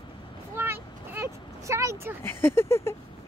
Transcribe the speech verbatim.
fly and try to